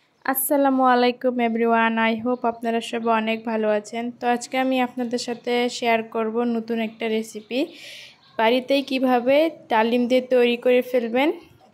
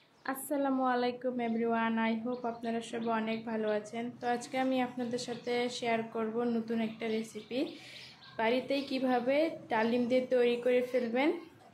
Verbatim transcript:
আসসালামু আলাইকুম everyone, I hope আপনারা সব অনেক ভালো আছেন। তো আজকে আমি আপনাদের সাথে শেয়ার করব নতুন একটা রেসিপি, বাড়িতেই কিভাবে ডালিম দিয়ে তৈরি করে ফেলবেন